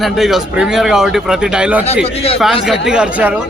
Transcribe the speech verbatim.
అంటే ఈరోజు ప్రీమియర్ కాబట్టి ప్రతి డైలాగ్ కి ఫ్యాన్స్ గట్టిగా అరిచారు.